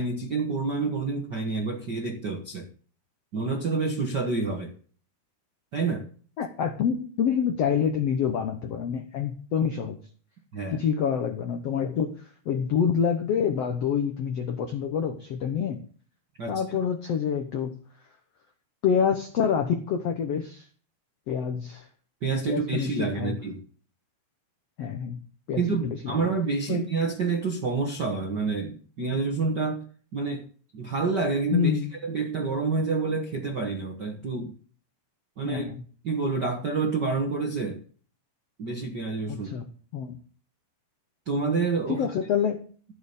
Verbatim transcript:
Chicken korma আমি কোনোদিন খাইনি, একবার খেয়ে দেখতে হচ্ছে, মনে হচ্ছে তো বেশ সুস্বাদুই হবে, তাই না? আর তুমি তুমি কিন্তু চাইলে এটা নিজেও বানাতে পারো, মানে একদমই সহজ, কিছুই করা লাগবে না। তোমার একটু ওই দুধ লাগবে বা দই, তুমি যেটা পছন্দ করো সেটা নিয়ে, তারপর হচ্ছে যে একটু পেঁয়াজটার আধিক্য থাকে বেশ, পেঁয়াজ পেঁয়াজটা একটু বেশি লাগে নাকি? হ্যাঁ হ্যাঁ, কিন্তু আমার আবার বেশি পেঁয়াজ খেলে একটু সমস্যা হয়, মানে পেঁয়াজ রসুনটা মানে ভাল লাগে কিন্তু বেশি খেলে পেটটা গরম হয়ে যায় বলে খেতে পারি না ওটা, একটু মানে কি বলবো, ডাক্তারও একটু বারণ করেছে বেশি পেঁয়াজ রসুন। তোমাদের ঠিক আছে তাহলে।